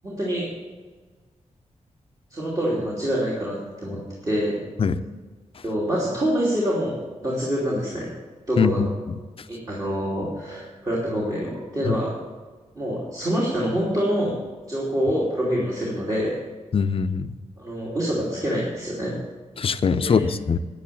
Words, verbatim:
本当にその通りで間違いないかなって思ってて、はい。とまず透明性がもう抜群なんですね。どこうん。の、いあの、プラットフォームへの。っていうのは、もうその人の本当の情報をプロフィールに載せるので、うんうんうん。あの、嘘がつけないんですよね。確かに、そうでですね。